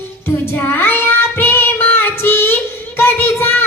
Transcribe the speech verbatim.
तुझ्या